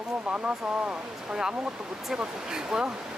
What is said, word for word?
너무 많아서 저희 아무것도 못 찍어도 됐고요.